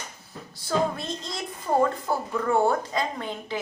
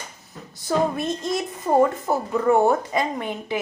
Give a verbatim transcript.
So we eat food for growth and maintenance.